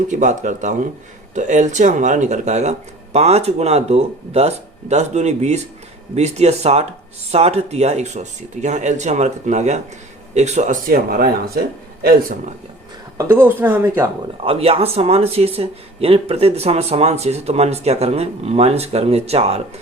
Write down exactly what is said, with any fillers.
की बात करता हूँ तो एलसीएम हमारा निकल के आएगा पाँच गुणा दो दस, दस दूनी बीस, बीस तिया साठ, साठ तिया एक सौ अस्सी। तो यहाँ एलसीएम हमारा कितना आ गया, एक सौ अस्सी हमारा यहाँ से एलसीएम आ गया। अब देखो उसने हमें क्या बोला, अब यहाँ समान शेष है यानी प्रत्येक दिशा में समान शेष है तो माइनस क्या करेंगे, माइनस करेंगे चार।